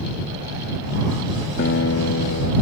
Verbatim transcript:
(no speech)